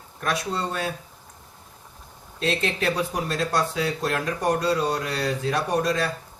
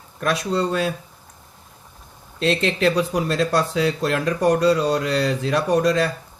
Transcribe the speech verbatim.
Crush हुए हुए हैं। एक एक टेबल स्पून मेरे पास कोरिएंडर पाउडर और ज़ीरा पाउडर है।